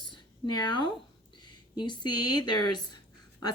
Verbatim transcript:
Now you see there's